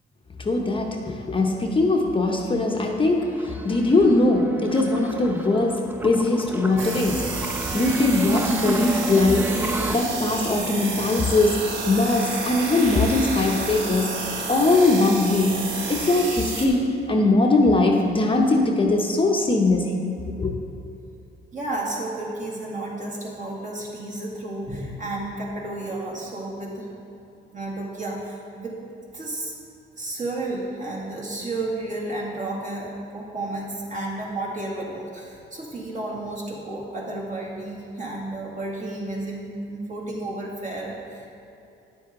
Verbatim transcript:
True that. And speaking of Bosphorus, I think, did you know it is one of the world's busiest waterways? You can walk ferries there that pass Ottoman palaces, mosques, and even modern skyscrapers all in one view. It's like history and modern life dancing together so seamlessly. Yeah, so Turkey is not just about the cities through and Cappadocia, so with uh, Turkey, with this surreal and surreal and rock uh, performance and hot air balloons. So feel almost o- otherworldly and uh, worldly music floating over fair.